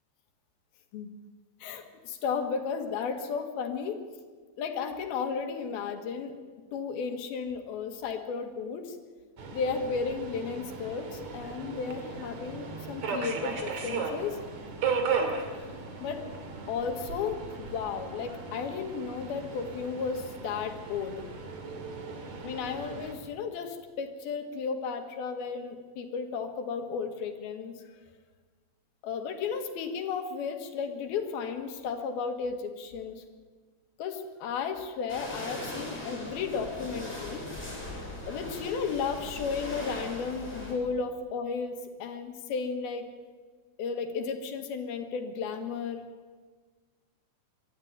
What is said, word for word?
Stop, because that's so funny. Like, I can already imagine two ancient uh, Cypriot dudes. They are wearing linen skirts and they are having some Próxima creative estación, differences. El Golf. But also, wow, like, I didn't know that perfume was that old. I mean, I always, you know, just picture Cleopatra when people talk about old fragrance. Uh, but you know, speaking of which, like, did you find stuff about the Egyptians? Because I swear I have seen every documentary which, you know, love showing a random bowl of oils and saying like, uh, like Egyptians invented glamour.